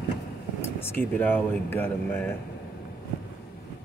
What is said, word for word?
Skip it always gutter, man.